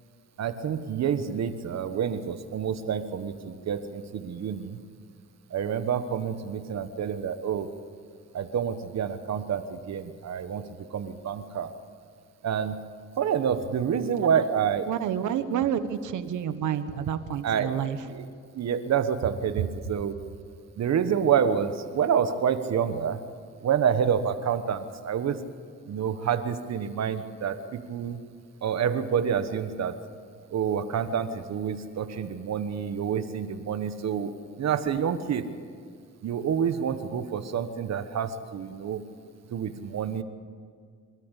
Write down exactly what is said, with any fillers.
I think years later, when it was almost time for me to get into the uni, I remember coming to meeting and telling that, oh, I don't want to be an accountant again. I want to become a banker. And funny enough, the reason why Uh, I, why, why, why were you changing your mind at that point in I, your life? yeah, that's what I'm heading to. So the reason why was when I was quite younger, when I heard of accountants, I always, you know, had this thing in mind that people or everybody assumes that, oh, accountant is always touching the money, you're always seeing the money. So, you know, as a young kid, you always want to go for something that has to, you know, do with money.